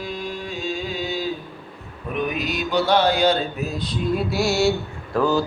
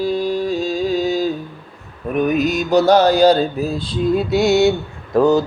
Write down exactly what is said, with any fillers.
রইব না আর বেশি দিন তো